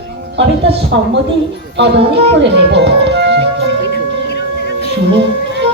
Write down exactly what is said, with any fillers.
আমি তার সম্মতি আদায় করে নেব। শুনে